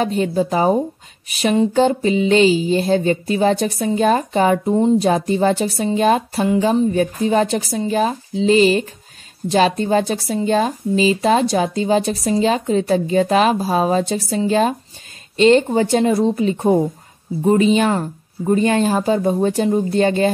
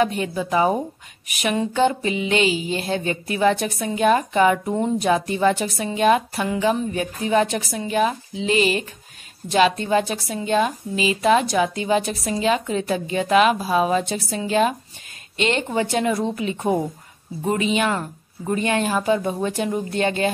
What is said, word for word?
भेद बताओ। शंकर पिल्ले ये है व्यक्तिवाचक संज्ञा, कार्टून जातिवाचक संज्ञा, थंगम व्यक्तिवाचक संज्ञा, लेख जातिवाचक संज्ञा, नेता जातिवाचक संज्ञा, कृतज्ञता भाववाचक संज्ञा। एक वचन रूप लिखो। गुड़िया, गुड़िया यहाँ पर बहुवचन रूप दिया गया है।